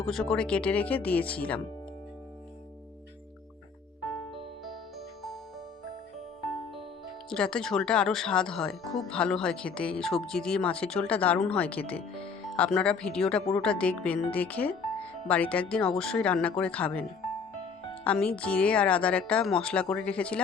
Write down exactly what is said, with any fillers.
কুচো করে কেটে রেখে দিয়েছিলাম। যাতে ঝোলটা আরও স্বাদ হয়, খুব ভালো হয় খেতে। এই সবজি দিয়ে মাছের ঝোলটা দারুণ হয় খেতে। আপনারা ভিডিওটা পুরোটা দেখবেন, দেখে বাড়িতে একদিন অবশ্যই রান্না করে খাবেন। আমি জিরে আর আদার একটা মশলা করে রেখেছিলাম,